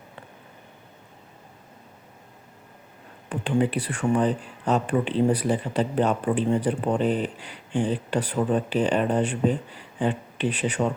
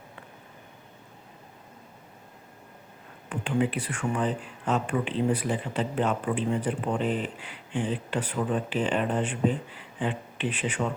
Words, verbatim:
প্রথমে কিছু সময় আপলোড ইমেজ লেখা থাকবে। আপলোড ইমেজের পরে একটা ছোটো একটি অ্যাড আসবে। অ্যাডটি শেষ হওয়ার